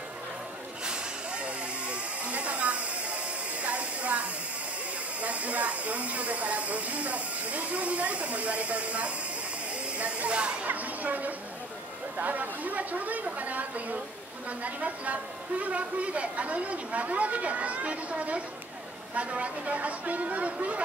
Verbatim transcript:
皆様、外出は夏はよんじゅうどからごじゅうど、それ以上になるとも言われております。夏は暑いそうです。では冬はちょうどいいのかなということになりますが、冬は冬であのように窓を開けて走っているそうです。窓を開けて走っているので冬は